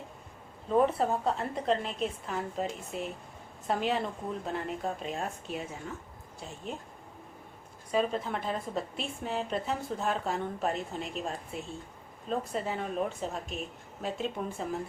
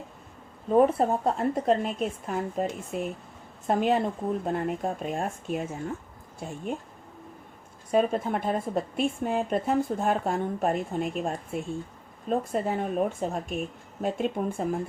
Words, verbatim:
Load सभा का अंत करने के स्थान पर इसे समयानुकूल बनाने का प्रयास किया जाना चाहिए। सर्वप्रथम अठारह सौ बत्तीस में प्रथम सुधार कानून पारित होने के बाद से ही लोक सदन और लोक सभा के मैत्रीपूर्ण संबंध